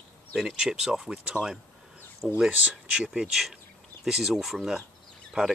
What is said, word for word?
then it chips off with time. All this chippage, this is all from the